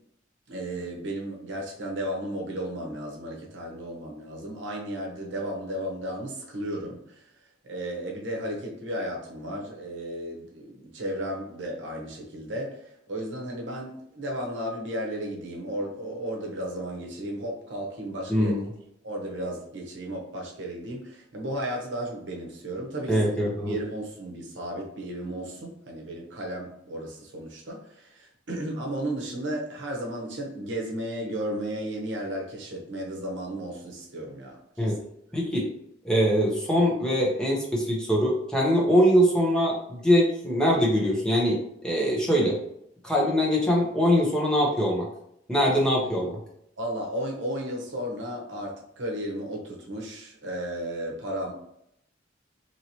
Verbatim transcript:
Ee, benim gerçekten devamlı mobil olmam lazım, hareket halinde olmam lazım. Aynı yerde devamlı devamlı devamlı sıkılıyorum. Ee, bir de hareketli bir hayatım var. Ee, çevrem de aynı şekilde. O yüzden hani ben devamlı abi bir yerlere gideyim, or- orada biraz zaman geçireyim, hop kalkayım başka yere Hmm. gideyim, orada biraz geçireyim, hop başka yere gideyim. Yani bu hayatı daha çok benimsiyorum. Tabii ki Evet, evet, bir yerim anladım. olsun, bir sabit bir evim olsun. Hani benim kalem orası sonuçta. Ama onun dışında her zaman için gezmeye, görmeye, yeni yerler keşfetmeye de zamanım olsun istiyorum ya. Evet. Kesin. Peki, e, son ve en spesifik soru. Kendini on yıl sonra direkt nerede görüyorsun? Yani e, şöyle, kalbinden geçen on yıl sonra ne yapıyor olmak? Nerede ne yapıyor olmak? Valla on yıl sonra artık kariyerimi oturtmuş, eee, param